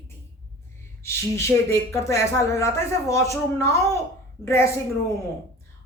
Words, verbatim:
थी। शीशे देखकर तो ऐसा लग रहा था जैसे वॉशरूम ना हो, ड्रेसिंग रूम हो।